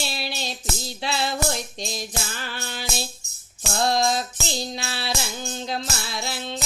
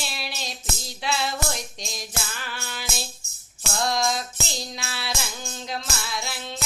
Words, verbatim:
એણે પીધા હોય તે જાણે ભક્તિના રંગમાં રંગ